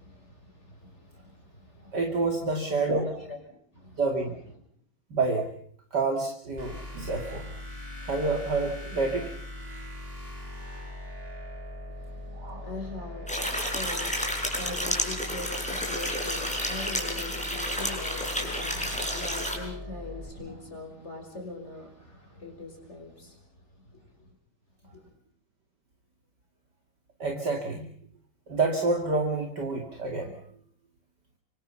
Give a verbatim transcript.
It was The Shadow, The Wind by Carl Sappho. Have you heard read it? I have um, I read it a couple of times. I remember the fascination labyrinthine streets of Barcelona it describes. Exactly. That's what drew me to it again.